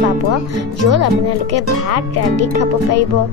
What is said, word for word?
পাব য'ত আপোনালোকে ভাত ৰান্ধি খাব পাৰিব